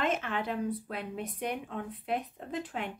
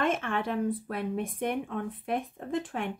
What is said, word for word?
Why Adams went missing on fifth of the twentieth